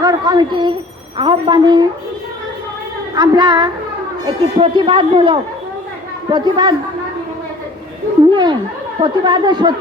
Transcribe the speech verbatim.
নগর কমিটির আহ্বানে আমরা একটি প্রতিবাদমূলক প্রতিবাদ নিয়ে প্রতিবাদের